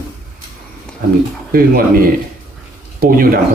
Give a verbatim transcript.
อันคืองวดนี้ปูอยู่ดำ